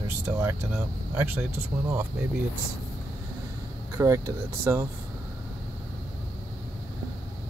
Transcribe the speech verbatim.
They're still acting up. Actually, it just went off. Maybe it's corrected itself.